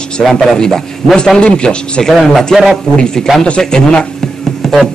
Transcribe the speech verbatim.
se van para arriba. No están limpios, se quedan en la tierra purificándose en una